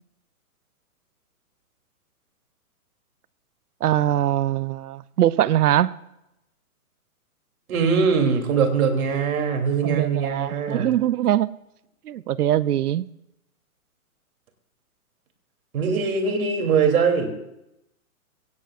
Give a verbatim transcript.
À, bộ phận hả? Ừm, không được, không được nha, hư Không nha, được hư nha. à? Ủa thế là gì? Nghĩ đi, nghĩ đi, mười giây.